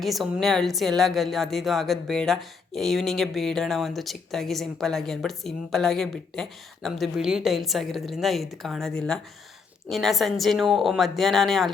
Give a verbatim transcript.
ಹಾಗೆ ಸುಮ್ಮನೆ ಅಳಿಸಿ ಎಲ್ಲ ಗಲ್ಲಿ ಅದಿದು ಆಗೋದು ಬೇಡ, ಈವ್ನಿಂಗೇ ಬಿಡೋಣ ಒಂದು ಚಿಕ್ಕದಾಗಿ ಸಿಂಪಲ್ಲಾಗಿ ಅಂದ್ಬಿಟ್ಟು ಸಿಂಪಲ್ಲಾಗೇ ಬಿಟ್ಟೆ. ನಮ್ಮದು ಬಿಳಿ ಟೈಲ್ಸ್ ಆಗಿರೋದ್ರಿಂದ ಇದು ಕಾಣೋದಿಲ್ಲ. ಇನ್ನು ಸಂಜೆನೂ ಮಧ್ಯಾಹ್ನನೇ